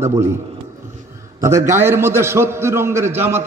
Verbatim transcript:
বলি তাদের গায়ের মধ্যে সত্তর রঙের জামা